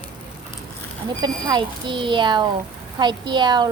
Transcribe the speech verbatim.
อันนี้เป็นไข่เจียวไข่เจียว